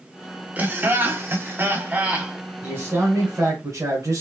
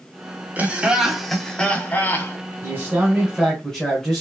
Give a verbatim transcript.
The astounding fact which I have just